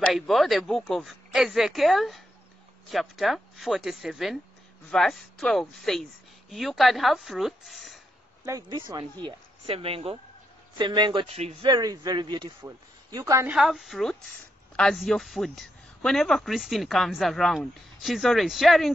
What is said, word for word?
Bible, the book of Ezekiel, chapter forty-seven, verse twelve says, you can have fruits like this one here. It's a mango. It's a mango tree. Very, very beautiful. You can have fruits as your food. Whenever Christine comes around, she's always sharing